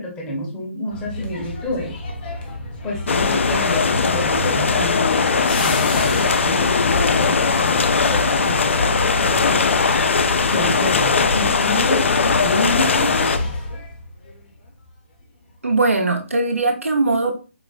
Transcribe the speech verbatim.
pero tenemos un muchas similitudes. Pues sí, hemos tenido colaboraciones también con empresas de aquí de Colombia, de Latinoamérica, entonces sí, sí, definitivamente. Bueno, te diría que a modo